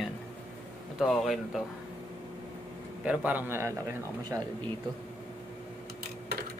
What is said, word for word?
Yan. Ito okay na to. Pero parang nalalakihan ako masyado dito.